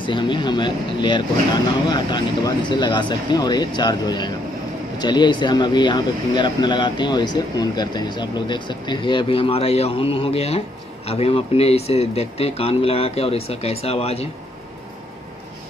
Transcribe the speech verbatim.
इसे हमें हमें लेयर को हटाना होगा। हटाने के बाद इसे लगा सकते हैं और ये चार्ज हो जाएगा। तो चलिए इसे हम अभी यहाँ पे फिंगर अपना लगाते हैं और इसे ऑन करते हैं। जैसे आप लोग देख सकते हैं ये अभी हमारा ये ऑन हो गया है। अभी हम अपने इसे देखते हैं कान में लगा के और इसका कैसा आवाज़ है।